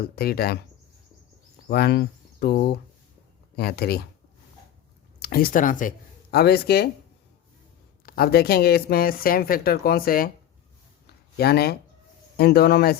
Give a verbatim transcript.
three time one two three, इस तरह से। अब इसके अब देखेंगे इसमें सेम फैक्टर कौन से हैं, यानी इन दोनों में